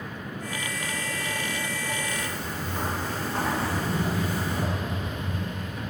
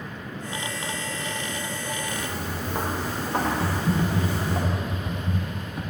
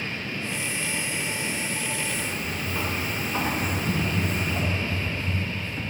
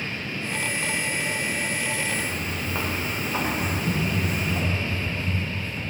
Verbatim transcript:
(no speech)